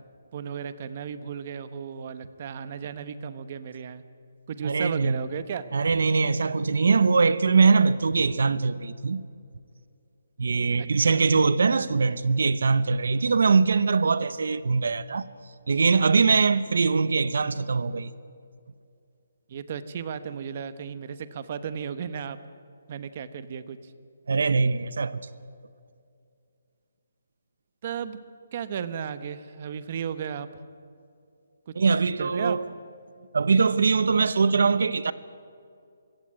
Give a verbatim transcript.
Phone वगैरह करना भी भूल गए हो और लगता है आना जाना भी कम हो गया मेरे यहाँ। कुछ अरे गुस्सा वगैरह हो गया क्या? अरे नहीं नहीं, ऐसा कुछ नहीं है। वो एक्चुअल में है ना, बच्चों की एग्जाम चल रही थी। ये ट्यूशन अच्छा। के जो होते हैं ना स्टूडेंट्स, उनकी एग्जाम चल रही थी, तो मैं उनके अंदर बहुत ऐसे घूम गया था। लेकिन अभी मैं फ्री हूँ, उनकी एग्जाम्स खत्म हो गई। ये तो अच्छी बात है। मुझे लगा कहीं मेरे से खफा तो नहीं हो गए ना आप, मैंने क्या कर दिया कुछ। अरे नहीं नहीं, ऐसा कुछ नहीं। तब क्या करना है आगे? अभी फ्री हो गए आप, कुछ नहीं, अभी तो कर रहे हो आप? अभी तो फ्री हूँ, तो मैं सोच रहा हूँ कि किताब